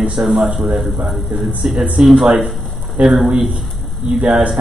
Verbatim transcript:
so much with everybody, because it, it seems like every week you guys